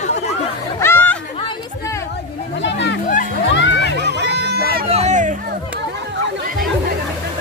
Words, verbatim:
Ayos na! Wala na!